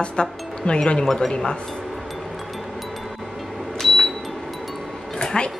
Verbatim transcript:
スタの色に戻ります。はい、